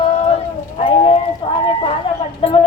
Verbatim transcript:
స్వామి పాద పద్మములు